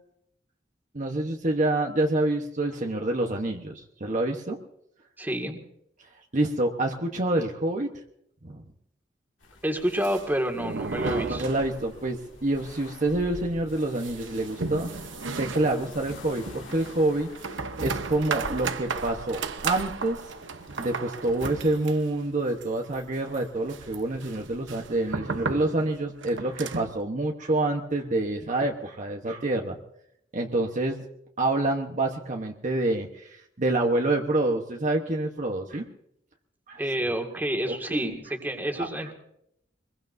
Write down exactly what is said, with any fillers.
No sé si usted ya, ya se ha visto El Señor de los Anillos. ¿Ya lo ha visto? Sí, Listo. ¿Ha escuchado del Hobbit? he escuchado, pero no, no me lo he No se visto. la ha visto. Pues, y si usted se vio El Señor de los Anillos y le gustó, sé que le va a gustar el Hobbit, porque el Hobbit es como lo que pasó antes de pues todo ese mundo, de toda esa guerra, de todo lo que hubo en El Señor de los, A- en El Señor de los Anillos, es lo que pasó mucho antes de esa época, de esa tierra. Entonces, hablan básicamente de, del abuelo de Frodo. ¿Usted sabe quién es Frodo, sí? Eh, ok, eso sí, sé que eso es, en-